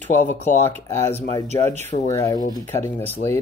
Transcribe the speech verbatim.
twelve o'clock as my judge for where I will be cutting this later.